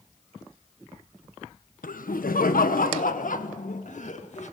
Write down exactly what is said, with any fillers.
(no speech)